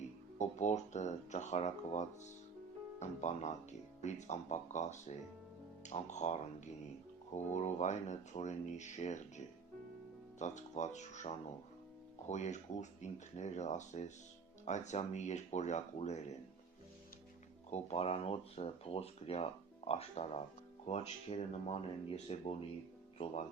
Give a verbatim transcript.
Կոպորտը ճախարակված ըմպանակ է, որից անպակաս է անխառն գինին, քո որովայնը ցորենի շեղջ է, ծածկված շուշանով, քո երկուստ ինքները ասես այցյամի երկորյա կուլեր են, քո պարանոցը փղոսկրյա աշտարակ, քո աչքերը նման են Եսեբոնի ծովագին,